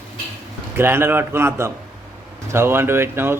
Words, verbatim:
Grinder పట్టుకుని వద్దాం. Stove వంట పెట్టినాము,